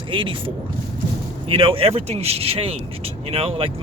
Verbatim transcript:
eighty-four. You know, everything's changed. You know, like